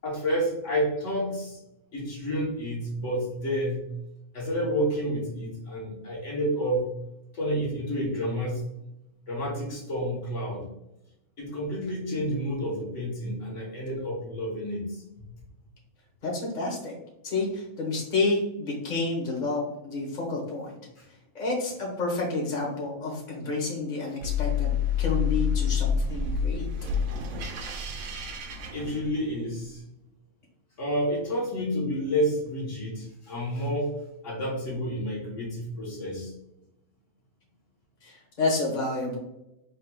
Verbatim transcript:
At first, I thought it ruined it, but then I started working with it and I ended up turning it into a dramas, dramatic storm cloud. It completely changed the mood of the painting and I ended up loving it. That's fantastic. See, the mistake became the love, the focal point. It's a perfect example of embracing the unexpected can lead to something great. It really is. Um, it taught me to be less rigid and more adaptable in my creative process. That's a valuable